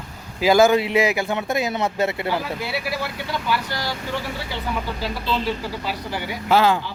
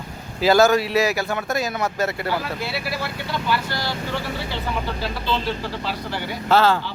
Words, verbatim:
ಎಲ್ಲರೂ ಇಲ್ಲೇ ಕೆಲಸ ಮಾಡ್ತಾರೆ ಏನು ಮತ್ತೆ ಬೇರೆ ಕಡೆ ಮಾಡ್ತಾರೆ? ಬೇರೆ ಕಡೆ ವರ್ಕ್ ಇದ್ರೆ ಪಾರ್ಸ ತಿರೋದಂದ್ರೆ ಕೆಲಸ ಮಾಡ್ತಾರೆ, ಟೆಂಡರ್ ತೊಗೊಂಡಿರ್ತಾರೆ ಪಾರ್ಸದಾಗ ರೀ. ಹಾಂ